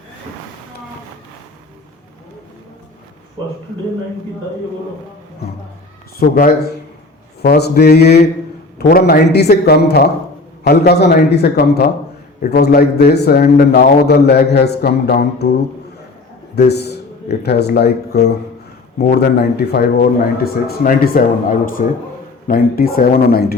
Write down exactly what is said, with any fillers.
First day ninety था ये बोलो। हाँ सो गाइस फर्स्ट डे ये थोड़ा नाइंटी से कम था, हल्का सा नाइंटी से कम था. It was like this and now the leg has come down to this. It has like uh, more than ninety-five or ninety-six, ninety-seven I would say, ninety-seven or ninety.